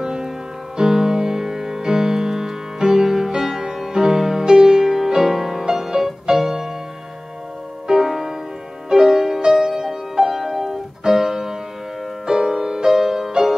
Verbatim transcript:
(no speech)